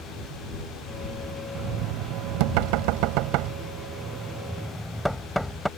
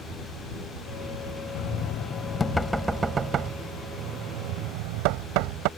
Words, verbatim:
(no speech)